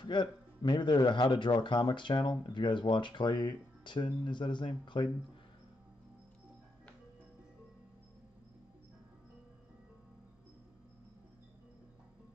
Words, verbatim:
forget, maybe they're a How to Draw Comics channel. If you guys watch Clayton, is that his name? Clayton?